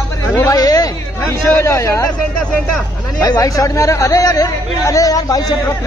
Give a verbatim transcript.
ओ भाई पीछे हो जाओ यार भाई, व्हाइट शर्ट में। अरे यार, अरे यार व्हाइट शर्ट